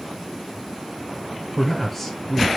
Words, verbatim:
Perhaps we